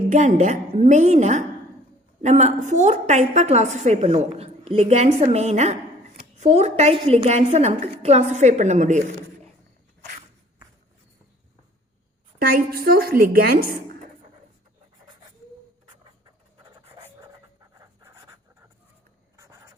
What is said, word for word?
Ligand மெயினாக நம்ம four டைப்பாக கிளாஸிஃபை பண்ணுவோம். லிகண்ட்ஸை மெயினாக ஃபோர் டைப் லிகண்ட்ஸை நமக்கு கிளாஸிஃபை பண்ண முடியும். Types of ligands,